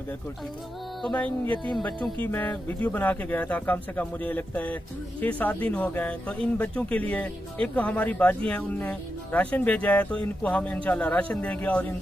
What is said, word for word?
बिल्कुल ठीक है। तो मैं इन यतीम बच्चों की मैं वीडियो बना के गया था, कम से कम मुझे लगता है छः सात दिन हो गए हैं। तो इन बच्चों के लिए एक हमारी बाजी है, उनने राशन भेजा है, तो इनको हम इंशाल्लाह राशन देंगे और इन